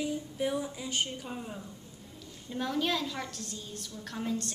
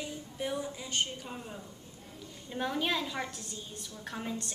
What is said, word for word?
Bill, and Chicago. Pneumonia and heart disease were common